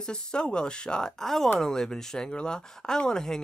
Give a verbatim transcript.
This is so well shot. I want to live in Shangri-La. I want to hang